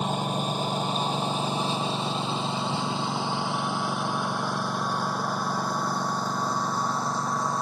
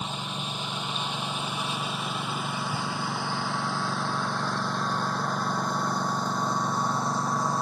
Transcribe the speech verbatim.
(no speech)